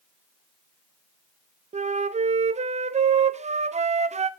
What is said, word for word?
(no speech)